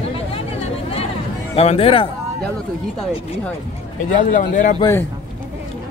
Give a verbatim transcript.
¿La bandera? Diablo, tu hijita, ve, tu hija, ve. El diablo y la bandera, pues.